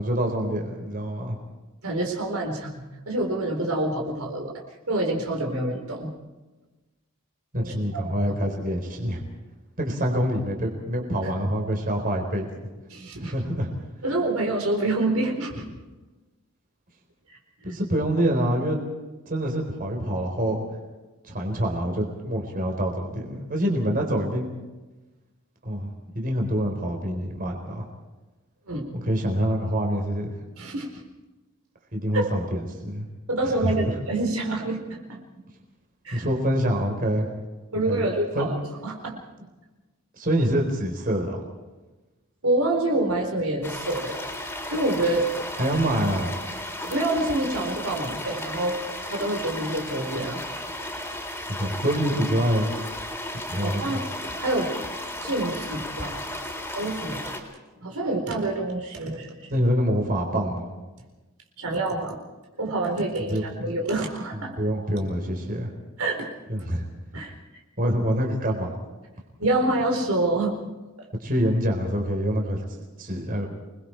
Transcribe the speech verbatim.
就到终点了，你知道吗？感觉超漫长，而且我根本就不知道我跑不跑得完，因为我已经超久没有运动。那请你赶快开始练习，那个三公里没被没有跑完的话，会消化一辈子。可是我朋友说不用练。不是不用练啊，因为真的是跑一跑，然后喘一喘，然后就莫名其妙到终点了。而且你们那种一定，哦，一定很多人跑得比你慢啊。嗯，我可以想象那个画面是，一定会上电视。我到时候再跟你分享。你说分享 OK？ 我如果有去跑的话。所以你是紫色的、哦？我忘记我买什么颜色了，因为我觉得还要买啊。没有，就是你缴那个报名费，然后他都会给你一个折价。多几几万哦。还有镜子，还有什么？好像有一大堆东西。那有那个魔法棒吗？想要吗？我跑完可以给你啊，我有的话。不用不用了，谢谢。我我那个干嘛？你要话要说。我去演讲的时候可以用那个纸呃